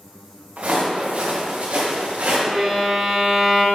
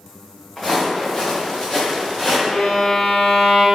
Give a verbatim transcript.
(no speech)